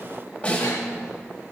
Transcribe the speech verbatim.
(no speech)